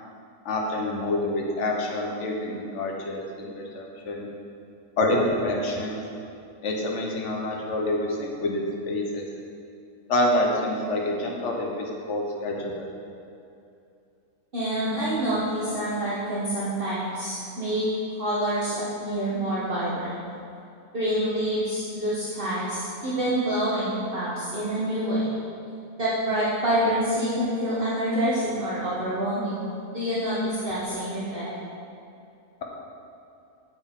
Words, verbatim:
often motivates action even in largest interception or imperfections. It's amazing how naturally we sync with its paces. Twilight seems like a gentle, invisible scheduler. And I notice sunlight can sometimes make colors appear more vibrant. Green leaves, blue skies, even glowing puffs in a new way. That bright vibrancy can feel energizing or overwhelming. Do you notice that same effect?